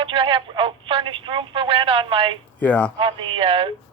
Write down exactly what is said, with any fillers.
Do I have a furnished room for rent on my yeah on the uh,